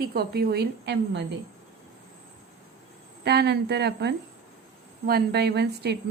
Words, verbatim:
ती कॉपी होईल एम मध्ये. त्यानंतर आपण वन बाय वन स्टेटमेंट